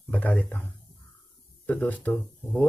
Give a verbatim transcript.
बता देता हूँ। तो दोस्तों वो